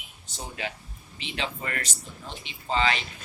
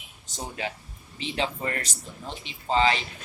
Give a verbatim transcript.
so that be the first to notify